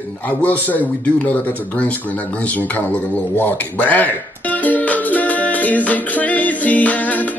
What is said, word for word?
And I will say we do know that that's a green screen. That green screen kind of looking a little wonky, but hey. Is it crazy?